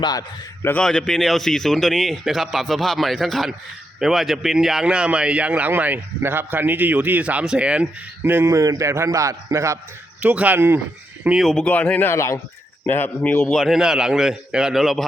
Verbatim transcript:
บาทแล้วก็จะเป็น แอล สี่สิบ ตัวนี้นะครับปรับสภาพใหม่ทั้งคันไม่ว่าจะเป็นยางหน้าใหม่ยางหลังใหม่นะครับคันนี้จะอยู่ที่ สามแสนหนึ่งหมื่นแปดพัน บาทนะครับทุกคันมีอุปกรณ์ให้หน้าหลังนะครับมีอุปกรณ์ให้หน้าหลังเลยนะครับเดี๋ยวเรา